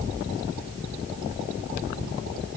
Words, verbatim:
(no speech)